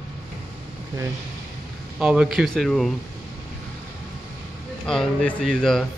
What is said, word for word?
Okay, our Q C room. And this is the